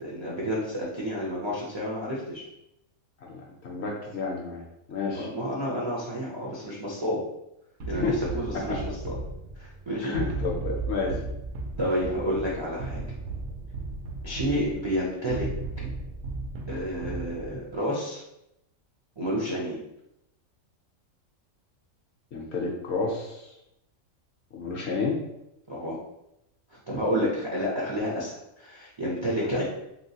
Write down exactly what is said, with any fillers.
لان قبل كده انت سالتني عن المجموعه الشمسيه وانا ما عرفتش. الله، انت مركز يعني معايا. ماشي. ما انا انا صحيح اه بس مش بسطاط، يعني نفسي افوز بس مش بسطاط. ماشي. طب ماشي. طيب هقول لك على حاجه. شيء بيمتلك آه راس وملوش عينين. يمتلك راس وملوش عين؟ اه. طب هقول لك لا خليها اسهل. يمتلك عين